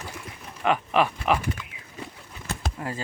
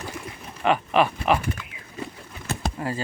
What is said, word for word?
Ah ah ah.